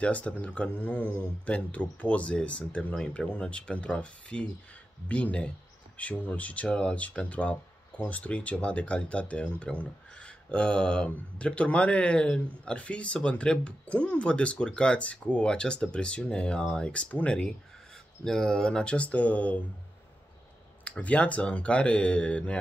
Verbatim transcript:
de asta, pentru că nu pentru poze suntem noi împreună, ci pentru a fi bine și unul și celălalt și pentru a construi ceva de calitate împreună. Drept urmare, ar fi să vă întreb cum vă descurcați cu această presiune a expunerii în această viață în care ne